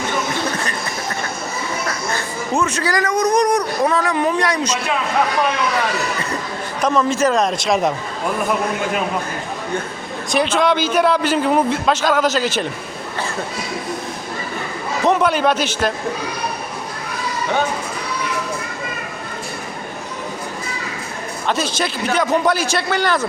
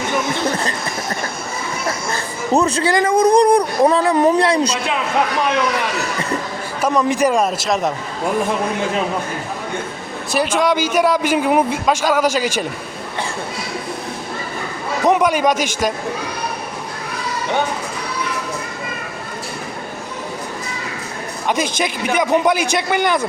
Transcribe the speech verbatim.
Vur şu gelene vur vur vur. Ona ne mumyaymış. Bacağım kalkma yok yani. Tamam biter gayrı çıkartalım. Vallahi bunun bacağım kalkmıyor. Selçuk abi yeter abi bizimki. Bunu başka arkadaşa geçelim. Pompalıyı bir ateşle. Ha? Ateş çek. Bir daha pompalıyı çekmen lazım.